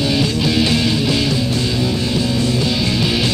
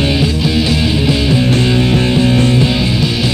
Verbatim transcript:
(no speech)